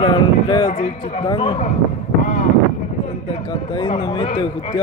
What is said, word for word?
Andrea Dulcitán, Santa Catarina, Mete,